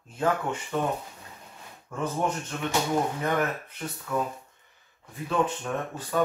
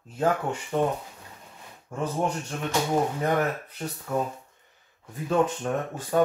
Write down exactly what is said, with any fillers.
jakoś to rozłożyć, żeby to było w miarę wszystko widoczne. Ustawię